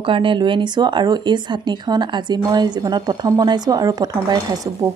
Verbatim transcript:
কাৰণে লৈ আনিছো আৰু এই চাটনিখন আজি মই জীৱনত প্ৰথম বনাইছো আৰু প্ৰথমবাৰ খাইছো।